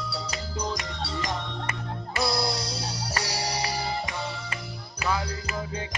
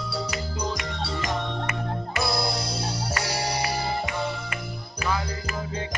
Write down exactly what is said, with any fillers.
(no speech)